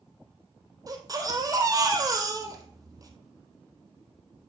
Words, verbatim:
(no speech)